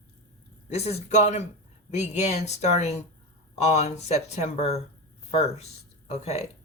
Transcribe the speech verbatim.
This is going to begin starting on September first, okay?